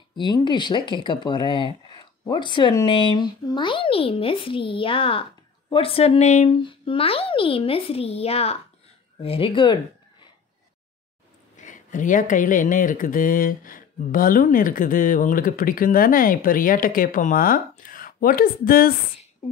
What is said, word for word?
இங்கிலீஷில் கேட்க போகிறேன். What's your name? My name is Riya. What's your name? My name is Riya. Very good. Riya கையில் என்ன இருக்குது? பலூன் இருக்குது. உங்களுக்கு பிடிக்கும் தானே? இப்போ ரியாட்ட கேட்போமா? What is this?